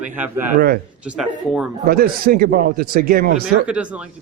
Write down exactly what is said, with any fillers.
They have that, right. just that form. But let's think about it. It's a game but of... America doesn't like to